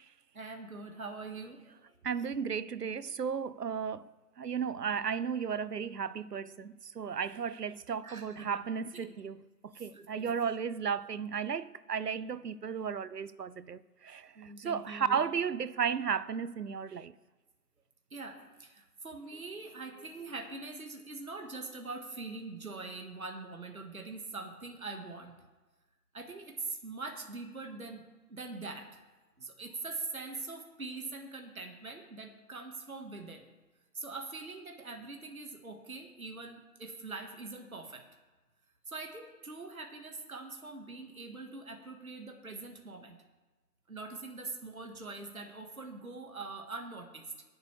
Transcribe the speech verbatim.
I am good. How are you? I'm doing great today. So, uh, you know, I, I know you are a very happy person. So I thought let's talk about happiness with you. Okay, uh, you're always laughing. I like I like the people who are always positive. Mm, So, thank how do you. you define happiness in your life? Yeah. For me, I think happiness is, is not just about feeling joy in one moment or getting something I want. I think it's much deeper than than that. So it's a sense of peace and contentment that comes from within. So a feeling that everything is okay even if life isn't perfect. So I think true happiness comes from being able to appropriate the present moment, noticing the small joys that often go uh, unnoticed.